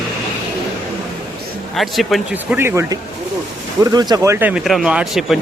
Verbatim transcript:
आठशे पंचवीस कुठली गोल्टी? उर्दूचा गोल्ट आहे मित्रांनो, आठशे पंचवीस.